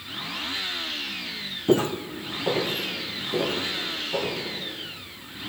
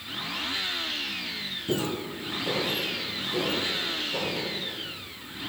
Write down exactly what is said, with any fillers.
(no speech)